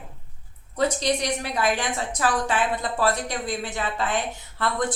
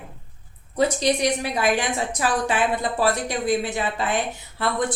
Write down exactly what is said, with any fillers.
कुछ केसेस में गाइडेंस अच्छा होता है, मतलब पॉजिटिव वे में जाता है, हम वो